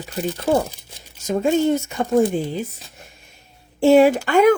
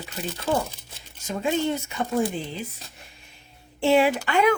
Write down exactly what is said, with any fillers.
Pretty cool. So we're going to use a couple of these. And I don't